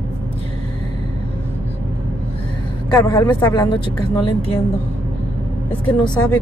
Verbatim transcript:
Carvajal me está hablando, chicas, no le entiendo. Es que no sabe